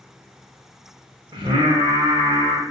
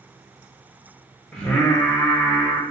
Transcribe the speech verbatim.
(no speech)